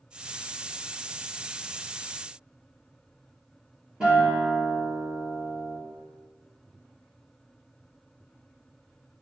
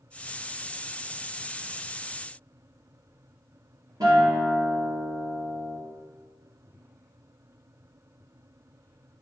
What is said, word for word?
(no speech)